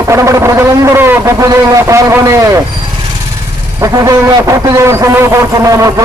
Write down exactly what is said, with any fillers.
కనబడి ప్రజలందరూ దిగ్విజయంగా పాల్గొని దిగ్విజయంగా పూర్తి చేయవలసిందిగా కోరుతున్నాము.